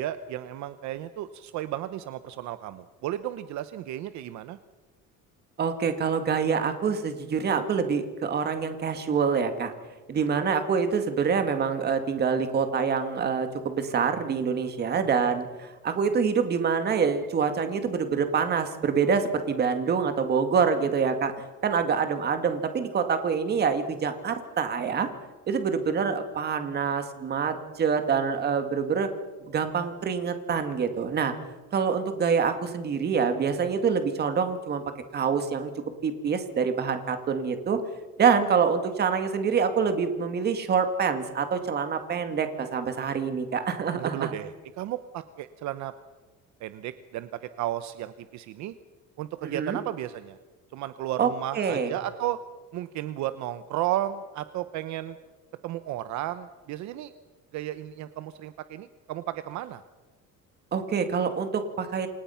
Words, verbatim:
Ya, yang emang kayaknya tuh sesuai banget nih sama personal kamu. Boleh dong dijelasin gayanya kayak gimana? Oke, kalau gaya aku sejujurnya aku lebih ke orang yang casual ya, Kak. Di mana aku itu sebenarnya memang, eee, tinggal di kota yang, eee, cukup besar di Indonesia dan aku itu hidup di mana ya cuacanya itu bener-bener panas, berbeda seperti Bandung atau Bogor gitu ya, Kak. Kan agak adem-adem, tapi di kotaku ini ya itu Jakarta ya, itu bener-bener panas, macet, dan, eee, bener-bener gampang keringetan gitu. Nah, kalau untuk gaya aku sendiri ya, biasanya itu lebih condong cuma pakai kaos yang cukup tipis dari bahan katun gitu. Dan kalau untuk celananya sendiri aku lebih memilih short pants atau celana pendek Kak, sampai sehari ini, Kak. Tunggu dulu deh, ini kamu pakai celana pendek dan pakai kaos yang tipis ini untuk kegiatan apa Mhm. biasanya? Cuman keluar rumah Oke. aja atau mungkin buat nongkrong atau pengen ketemu orang? Biasanya nih gaya ini yang kamu sering pakai ini, kamu pakai kemana? Oke, kalau untuk pakai